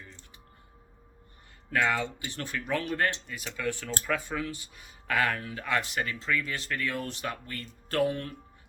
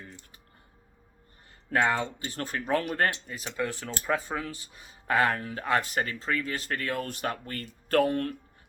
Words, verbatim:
Now, there's nothing wrong with it. It's a personal preference. And I've said in previous videos that we don't